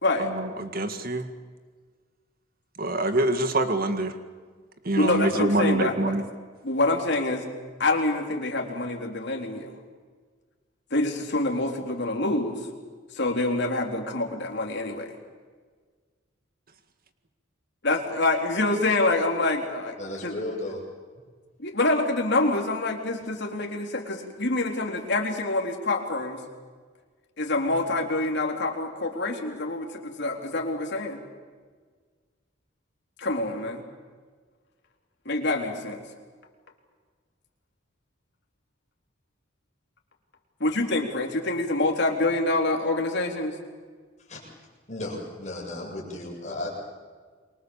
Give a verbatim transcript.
Right. um, against you. But I guess it's just like a lender. You know, no, that's what I'm saying. Make money. What I'm saying is, I don't even think they have the money that they're lending you. They just assume that most people are going to lose, so they'll never have to come up with that money anyway. That's like, you see what I'm saying? Like, I'm like, that's real though. When I look at the numbers, I'm like, this this doesn't make any sense. Because you mean to tell me that every single one of these prop firms is a multi-billion dollar corporation? Is that what we're, is that, is that what we're saying? Come on, man. Make that make sense. What you think, Prince? You think these are multi-billion dollar organizations? No, no, no, I'm with you. I,